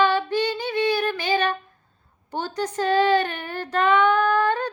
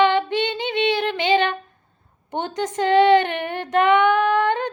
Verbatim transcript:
ਪੰਜਾਬੀ ਨੀ ਵੀਰ ਮੇਰਾ ਪੁੱਤ ਸਰਦਾਰ